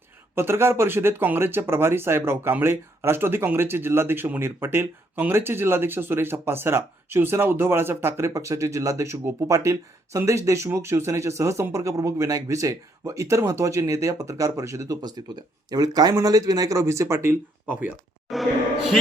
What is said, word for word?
पत्रकार परिषदेत काँग्रेसचे प्रभारी साहेबराव कांबळे, राष्ट्रवादी काँग्रेसचे जिल्हाध्यक्ष मुनीर पटेल, काँग्रेसचे जिल्हाध्यक्ष सुरेश अप्पा सराफ, शिवसेना उद्धव बाळासाहेब ठाकरे पक्षाचे जिल्हाध्यक्ष गोपू पाटील, संदेश देशमुख, शिवसेनेचे सहसंपर्क प्रमुख विनायक भिसे व इतर महत्त्वाचे नेते या पत्रकार परिषदेत उपस्थित होते। यावेळी काय म्हणालेत विनायकराव भिसे पाटील पाहूया।